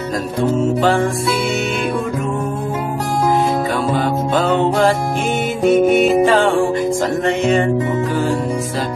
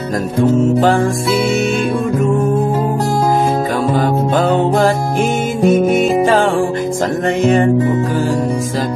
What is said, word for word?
Nantumpang si Udong, kamak bawat iniitaw, sanayan ko kang sa